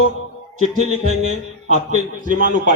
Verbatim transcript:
चिट्ठी लिखेंगे आपके श्रीमान उपाध्याय